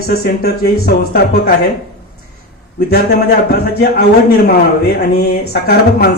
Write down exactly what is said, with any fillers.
सेंटरचे संस्थापक आहे. विद्यार्थ्यांमध्ये अभ्यासाची आवड निर्माण व्हावी आणि सकारात्मक मानसिकता